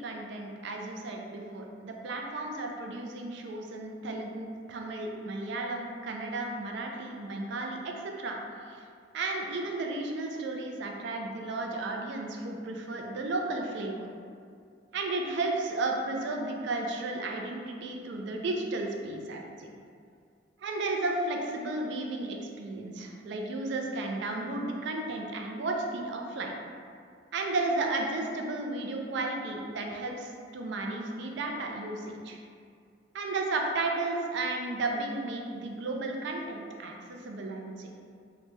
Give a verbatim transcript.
content, as you said before. The platforms are producing shows in Telugu, Tamil, Malayalam, Kannada, Marathi, Bengali, et cetera. And even the regional stories attract the large audience who prefer the local flavor. And it helps uh, preserve the cultural identity through the digital space, I would say. And there is a flexible viewing experience, like users can download the content and watch the offline. And there is an adjustable video quality that helps to manage the data usage. And the subtitles and dubbing make the global content accessible, I would say.